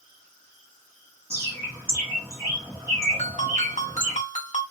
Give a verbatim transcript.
(no speech)